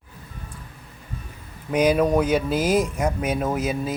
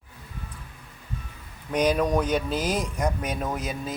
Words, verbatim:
เมนูเย็นนี้ครับเมนูเย็นนี้